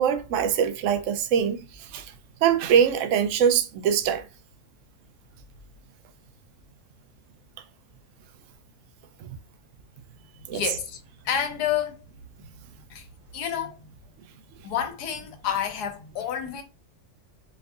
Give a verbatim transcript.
Heard myself like a saying, so I'm paying attention this time. Yes. Yes. And uh, you know, one thing I have always